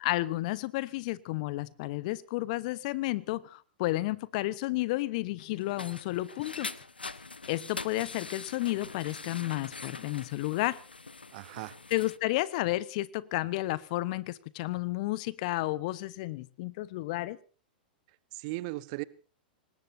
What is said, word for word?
Algunas superficies como las paredes curvas de cemento pueden enfocar el sonido y dirigirlo a un solo punto. Esto puede hacer que el sonido parezca más fuerte en ese lugar. Ajá. ¿Te gustaría saber si esto cambia la forma en que escuchamos música o voces en distintos lugares? Sí, me gustaría.